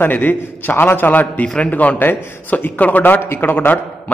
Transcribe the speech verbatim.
అనేది చాలా చాలా డిఫరెంట్ గా ఉంటాయి. సో ఇక్కడ ఒక డాట్, ఇక్కడ ఒక డాట్